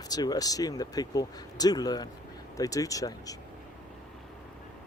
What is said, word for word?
to assume that people do learn, they do change.